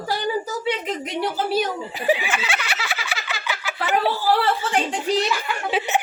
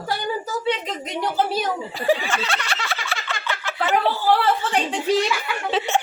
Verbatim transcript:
Tayo ng tubig, gaganyo kami yung. Para mo ko mapatay the jeep.